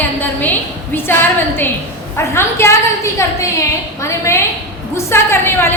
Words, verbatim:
अंदर में विचार बनते हैं। और हम क्या गलती करते हैं, माने मैं गुस्सा करने वाले